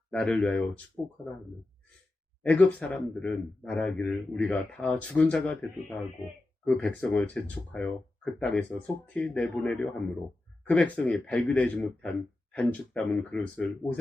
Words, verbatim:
나를 위하여 축복하라 하면 애굽 사람들은 말하기를 우리가 다 죽은 자가 되도다 하고 그 백성을 재촉하여 그 땅에서 속히 내보내려 하므로 그 백성이 발견하지 못한 반죽 담은 그릇을 옷에